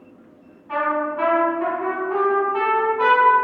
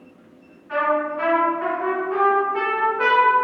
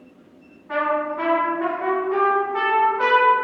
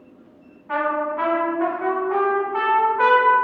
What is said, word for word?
(no speech)